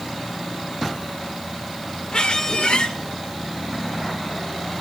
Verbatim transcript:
(no speech)